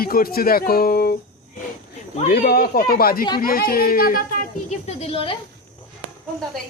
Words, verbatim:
কি করছে দেখো, ওরে বাবা কত বাজি কুড়িয়েছে। কি গিফট দিল রে? কোন দাদা?